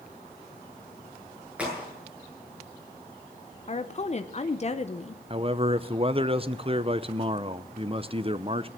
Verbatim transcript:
Our opponent undoubtedly. However, if the weather doesn't clear by tomorrow, we must either march